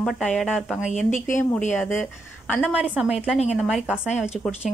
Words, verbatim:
ரொம்ப டயர்டாக இருப்பாங்க, எந்திக்கவே முடியாது. அந்த மாதிரி சமயத்தில் நீங்கள் இந்த மாதிரி கஷாயம் வச்சு குடிச்சிங்க